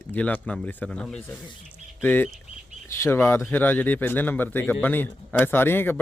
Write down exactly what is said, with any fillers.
ਜ਼ਿਲ੍ਹਾ ਆਪਣਾ ਅੰਮ੍ਰਿਤਸਰ ਨਾ। ਅੰਮ੍ਰਿਤਸਰ ਤੇ ਸ਼ੁਰੂਆਤ ਫਿਰ ਆ ਜਿਹੜੀ ਪਹਿਲੇ ਨੰਬਰ ਤੇ ਗੱਭਣ ਹੀ ਆ ਸਾਰੀਆਂ ਹੀ